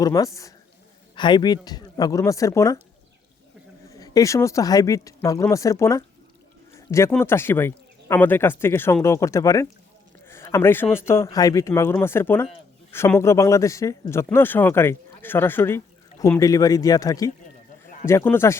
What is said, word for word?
মাগুর মাছ, হাইব্রিড মাগুর মাছের পোনা, এই সমস্ত হাইব্রিড মাগুর মাছের পোনা যে কোনো চাষি ভাই আমাদের কাছ থেকে সংগ্রহ করতে পারেন। আমরা এই সমস্ত হাইব্রিড মাগুর মাছের পোনা সমগ্র বাংলাদেশে যত্ন সহকারে সরাসরি হোম ডেলিভারি দেওয়া থাকি। যে কোনো চাষি